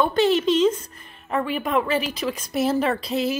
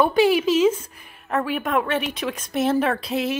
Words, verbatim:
Oh, babies, are we about ready to expand our cage?